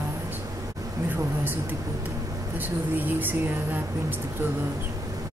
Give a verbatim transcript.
Μη φοβάσαι τίποτα. Θα σε οδηγήσει η αγάπη ενστικτωδώς.